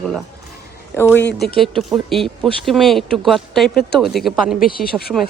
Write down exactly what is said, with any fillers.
ওই দিকে একটু পুষ্কিমে একটু গদ টাইপের, তো ওইদিকে পানি বেশি সবসময়